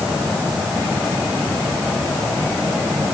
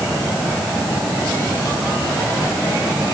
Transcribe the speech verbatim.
(no speech)